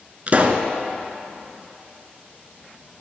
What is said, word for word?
(no speech)